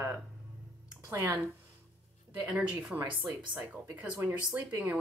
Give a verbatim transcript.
uh, plan the energy for my sleep cycle, because when you're sleeping and